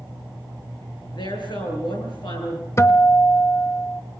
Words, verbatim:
There's uh, one final